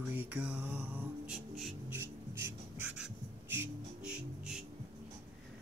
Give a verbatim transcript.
we go.